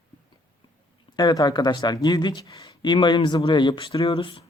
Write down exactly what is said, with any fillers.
Evet arkadaşlar, girdik. E-mailimizi buraya yapıştırıyoruz.